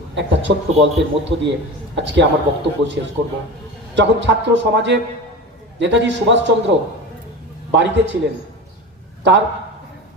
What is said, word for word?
একটা ছোট্ট গল্পের মধ্য দিয়ে আজকে আমার বক্তব্য শেষ করব। যখন ছাত্র সমাজে নেতাজি সুভাষচন্দ্র বাড়িতে ছিলেন, তার